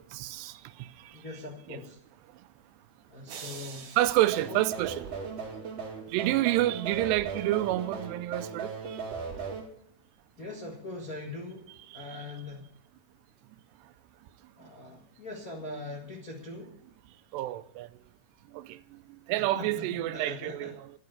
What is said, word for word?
Yes, of Yeah. course. Uh, so, First question. First question. Did you you did you like to do homeworks when you were a student? yes, of course, I do. And uh, yes, I'm a teacher too. Oh, then okay. Then obviously you would like to do it.